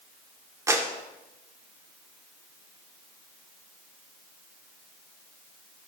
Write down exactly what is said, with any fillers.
(no speech)